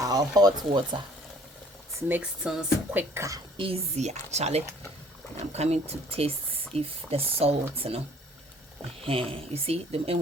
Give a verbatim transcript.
our hot water. It makes things quicker, easier, Charlie. I'm coming to taste if the salt, you know. Uh-huh. You see, the